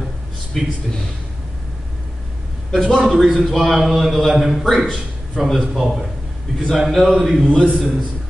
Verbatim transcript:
speaks to him. That's one of the reasons why I'm willing to let him preach from this pulpit, because I know that he listens